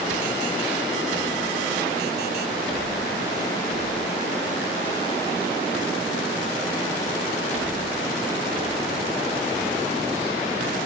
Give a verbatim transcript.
(no speech)